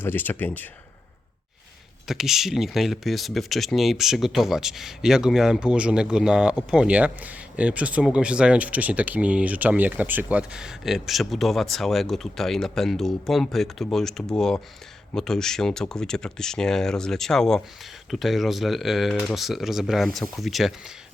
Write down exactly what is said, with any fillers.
dwadzieścia pięć. Taki silnik najlepiej jest sobie wcześniej przygotować. Ja go miałem położonego na oponie, przez co mogłem się zająć wcześniej takimi rzeczami jak na przykład przebudowa całego tutaj napędu pompy, bo już to było, bo to już się całkowicie praktycznie rozleciało. Tutaj rozle, roz, rozebrałem całkowicie